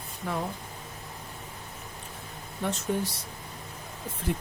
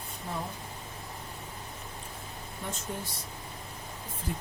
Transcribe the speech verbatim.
Now, now showing